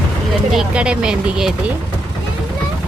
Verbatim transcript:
ఇవన్నీ ఇక్కడే మేము దిగేది.